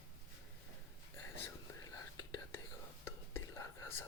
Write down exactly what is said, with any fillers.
এই সুন্দরী লড়কিটা দেখো তো, দিল लड़का सा